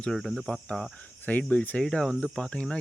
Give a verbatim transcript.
சொல்லிட்டு வந்து பார்த்தா சைட் பை சைடாக வந்து பார்த்தீங்கன்னா